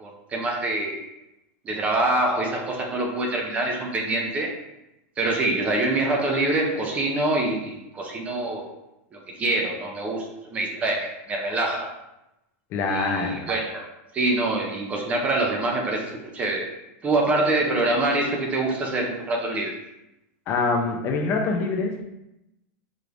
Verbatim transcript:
por temas de, de trabajo y esas cosas no lo pude terminar, es un pendiente. Pero sí, o sea, yo en mis ratos libres cocino y, y cocino lo que quiero, ¿no? Me gusta, me distrae, me, me relaja. Claro. Y bueno, sí, no, y cocinar para los demás me parece súper chévere. Tú, aparte de programar, ¿esto qué te gusta hacer en tus ratos libres? Um, en mis ratos libres